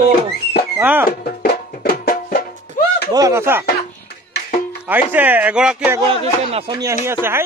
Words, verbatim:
ব'লা নাচা আহিছে এগৰাকী এগৰাকীকে নাচনি আহি আছে।